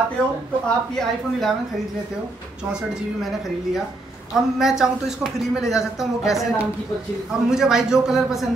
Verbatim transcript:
आते हो तो आप ये आईफोन इलेवन खरीद लेते हो, चौंसठ जी बी मैंने खरीद लिया। अब मैं चाहूँ तो इसको फ्री में ले जा सकता हूँ। वो कैसे? अब मुझे भाई जो कलर पसंद